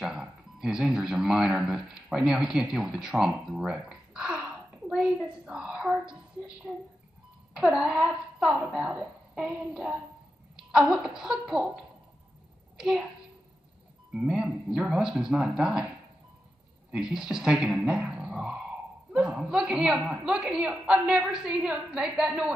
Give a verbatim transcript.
Doc, his injuries are minor, but right now he can't deal with the trauma of the wreck. Oh, Lee, this is a hard decision. But I have thought about it, and uh, I want the plug pulled. Yeah. Ma'am, your husband's not dying. He's just taking a nap. Oh. Look, no, look at him. Right. Look at him. I've never seen him make that noise.